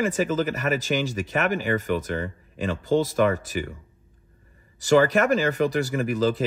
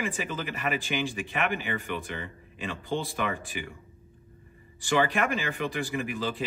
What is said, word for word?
We're going to take a look at how to change the cabin air filter in a Polestar two. So our cabin air filter is going to be located